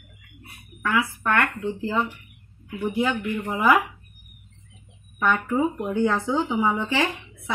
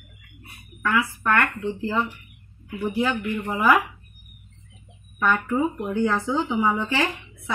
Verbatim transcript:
पाँच पाठ बुद्धियक बुद्धियक बीरबলৰ पाठটো পঢ়ি আছো তোমালোকে